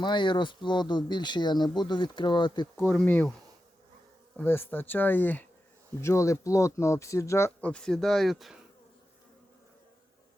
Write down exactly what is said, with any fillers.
Має розплоду, більше я не буду відкривати, кормів вистачає, бджоли плотно обсідають.